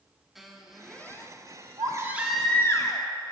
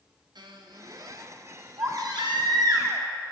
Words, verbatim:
(no speech)